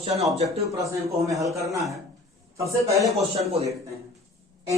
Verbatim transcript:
Question objective प्रश्न को हमें हल करना है। सबसे पहले क्वेश्चन को देखते हैं।